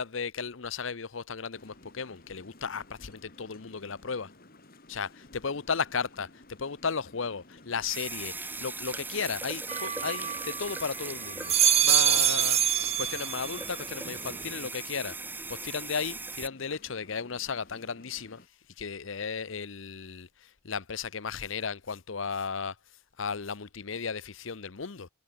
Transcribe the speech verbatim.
de que es una saga de videojuegos tan grande como es Pokémon, que le gusta a prácticamente todo el mundo que la prueba. O sea, te puede gustar las cartas, te puede gustar los juegos, la serie, lo, lo que quieras. Hay, hay de todo para todo el mundo. Más cuestiones más adultas, cuestiones más infantiles, lo que quieras. Pues tiran de ahí, tiran del hecho de que es una saga tan grandísima y que es el, la empresa que más genera en cuanto a, a la multimedia de ficción del mundo.